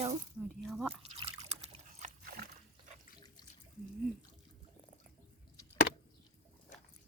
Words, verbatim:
เดียวหน่อยเดียววะ